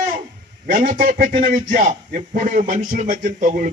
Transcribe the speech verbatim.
వెన్నతో పెట్టిన విద్య ఎప్పుడు మనుషుల మధ్య తగులు